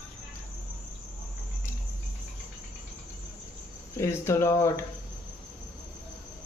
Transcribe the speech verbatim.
Praise the Lord.